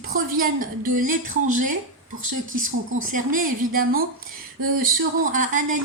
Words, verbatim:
proviennent de l'étranger, pour ceux qui seront concernés évidemment, euh, seront à analyser